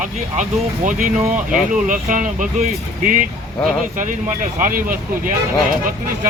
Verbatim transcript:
આદુ ફોદીનો લીલું લસણ બધું બીટ બધું શરીર માટે સારી વસ્તુ છે. બત્રીસ